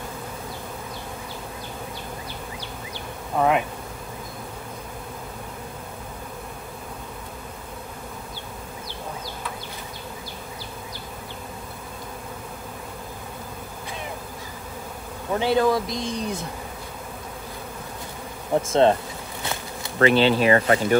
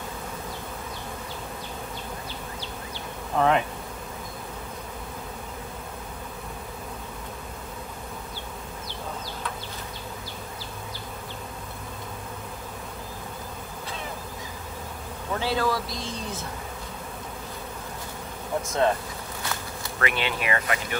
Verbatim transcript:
All right. Tornado of bees. Let's uh, bring in here if I can do it.